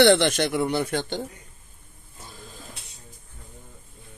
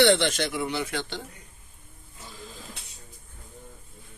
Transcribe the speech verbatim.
Ne kadar aşağı yukarı bunların fiyatları?